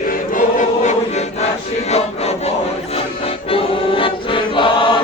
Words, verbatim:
Воюють наші добровольці.